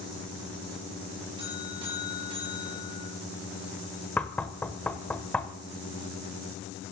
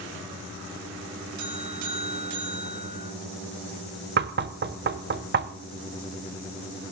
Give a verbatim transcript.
(no speech)